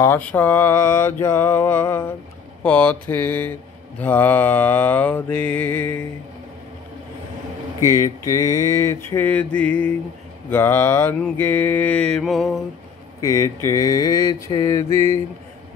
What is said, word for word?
আসা যাওয়ার পথে ধারে কেটেছে দিন গান গে মোর, কেটেছে দিন